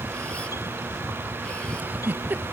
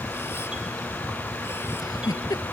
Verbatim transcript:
(no speech)